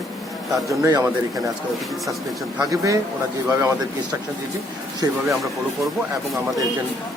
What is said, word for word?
তার জন্যই আমাদের এখানে আজকে অতিথি সাসপেনশন থাকবে। ওরা যেভাবে আমাদেরকে ইনস্ট্রাকশন দিয়েছে সেইভাবে আমরা ফলো করব এবং আমাদের একজন